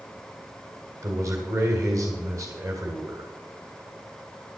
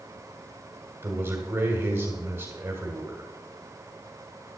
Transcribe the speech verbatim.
There was a grey haze of mist everywhere.